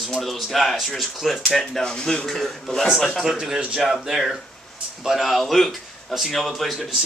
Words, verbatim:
One of those guys. Here's Cliff petting down Luke, but let's let Cliff do his job there. But uh, Luke, I've seen you all the place. Good to see you.